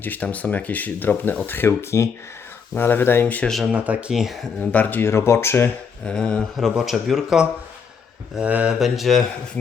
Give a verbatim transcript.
Gdzieś tam są jakieś drobne odchyłki, no ale wydaje mi się, że na taki bardziej roboczy, robocze biurko będzie w